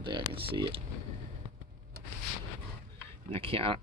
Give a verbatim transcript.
I can see it. I can't.